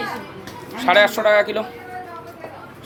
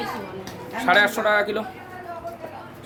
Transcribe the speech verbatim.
সাড়ে আটশো টাকা কিলো।